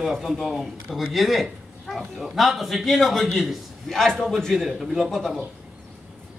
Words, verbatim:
αυτόν το... Το κοκκίδι. Αυτό. Να το, εκείνο ο κοκκίδης. Ας το κοκκίδι, το Μιλοπόταμο.